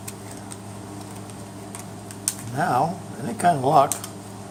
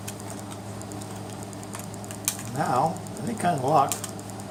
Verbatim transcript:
Now, any kind of luck,